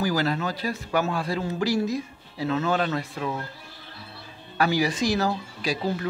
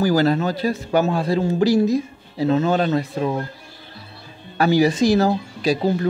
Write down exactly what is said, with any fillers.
Muy buenas noches, vamos a hacer un brindis en honor a nuestro, a mi vecino que cumple